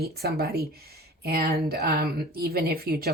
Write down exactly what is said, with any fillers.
meet somebody. And um, even if you just